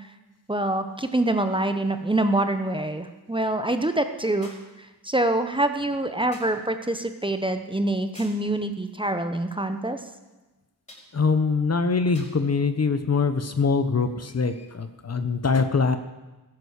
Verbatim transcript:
well, keeping them alive in a, in a modern way. Well, I do that too. So, have you ever participated in a community caroling contest? Um, not really community. It was more of a small groups, like a, an entire class